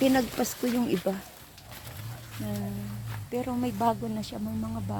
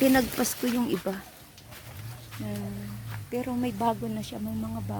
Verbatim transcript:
Pinagpas ko yung iba. Uh, pero may bago na siya, may mga bago.